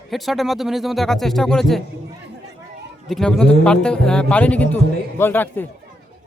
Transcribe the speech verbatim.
হেডশটের মাধ্যমে নিজের মধ্যে রাখার চেষ্টা করেছে, দিক না কিন্তু পারতে পারেনি কিন্তু বল রাখতে।